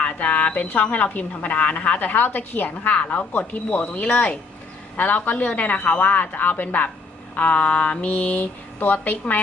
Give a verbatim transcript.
อาจจะเป็นช่องให้เราพิมพ์ธรรมดานะคะแต่ถ้าเราจะเขียนค่ะเราก็กดที่บวกตรงนี้เลยแล้วเราก็เลือกได้นะคะว่าจะเอาเป็นแบบมีตัวติ๊กไหม